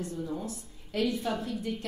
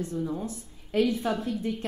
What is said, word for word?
résonance et il fabrique des